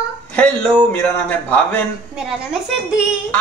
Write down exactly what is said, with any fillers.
Hello, मेरा नाम है भाविन। मेरा नाम है सिद्धि।